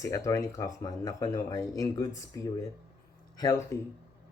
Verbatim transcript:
Si Attorney Kaufman na kuno ay in good spirit, healthy,